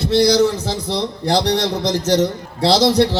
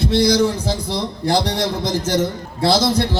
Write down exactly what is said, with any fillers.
లక్ష్మీ గారు and Sons యాభై వేల రూపాయలు ఇచ్చారు. గాదం సెట్